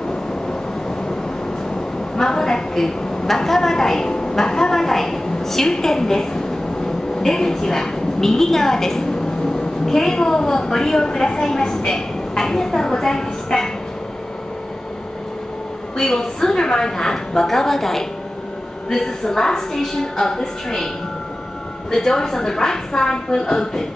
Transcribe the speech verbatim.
まもなく若葉台、若葉台終点です。出口は右側です。京王をご利用くださいましてありがとうございました。 We will soon arrive at Wakawai. This is the last station of this train. The doors on the right side will open.